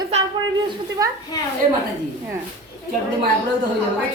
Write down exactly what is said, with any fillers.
তারপরে বৃহস্পতিবার হ্যাঁ এই মাতাজি হ্যাঁ কেবল মায়াপুরে তো হয়ে যাবে